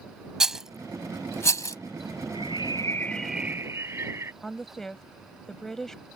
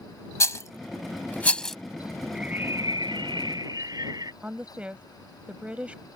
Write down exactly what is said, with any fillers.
On the fifth, the British